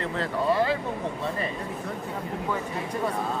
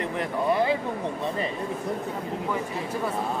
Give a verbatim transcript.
때문에 넓은 공간에 여기 전체가 문 자체가